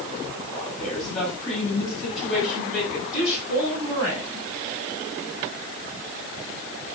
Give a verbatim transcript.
There's enough cream in this situation to make a dish full of meringue.